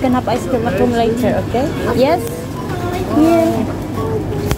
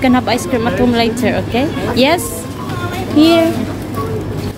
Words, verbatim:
Can have ice cream at home later, okay? Yes? Here.